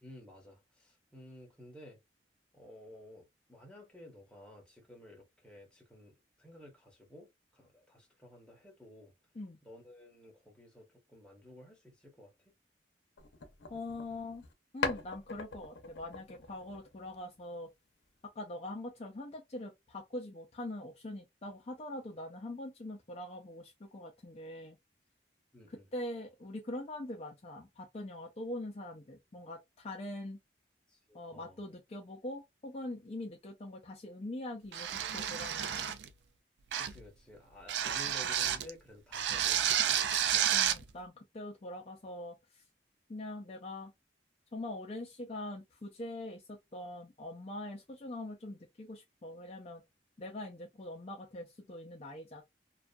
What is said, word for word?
음, 맞아. 음, 근데, 어, 만약에 너가 지금을 이렇게, 지금 생각을 가지고 가- 다시 돌아간다 해도, 응. 너는 거기서 조금 만족을 할 수 있을 것 같아? 어, 음, 난 그럴 것 같아. 만약에 과거로 돌아가서 아까 너가 한 것처럼 선택지를 바꾸지 못하는 옵션이 있다고 하더라도 나는 한 번쯤은 돌아가 보고 싶을 것 같은 게 응, 응. 그때 우리 그런 사람들 많잖아. 봤던 영화 또 보는 사람들. 뭔가 다른 그치. 어, 어, 맛도 느껴보고 혹은 이미 느꼈던 걸 다시 음미하기 위해서 집에 돌아가는 사람들. 그치, 그치. 아, 아는 거긴 한데, 그래도 다시 한번 보고 싶고. 음, 난 그때로 돌아가서 그냥 내가 정말 오랜 시간 부재에 있었던 엄마의 소중함을 좀 느끼고 싶어. 왜냐면 내가 이제 곧 엄마가 될 수도 있는 나이잖아.